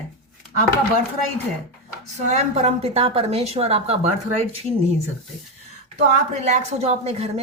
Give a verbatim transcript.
आपका birth right है, स्वयं परम पिता परमेश्वर आपका बर्थ राइट छीन नहीं सकते। तो आप रिलैक्स हो जाओ अपने घर में।